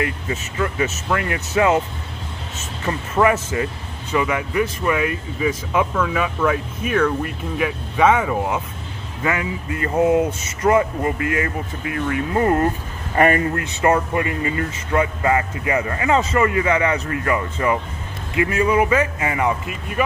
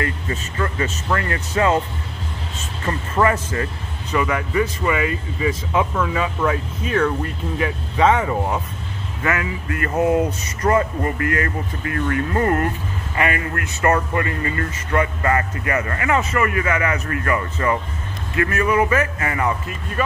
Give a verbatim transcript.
the, the spring itself, compress it, so that this way, this upper nut right here, we can get that off. Then the whole strut will be able to be removed, and we start putting the new strut back together. And I'll show you that as we go. So give me a little bit and I'll keep you going.